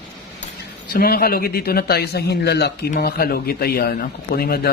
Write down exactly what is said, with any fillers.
So mga kalugit, dito na tayo sa Hinlalaki mga kalugit. Ayan, ang kuko ni Madam